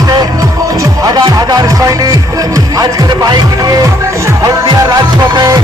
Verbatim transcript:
হাজার হাজার সৈনিক আজকের বাইক নিয়ে হলদিয়া রাজপথে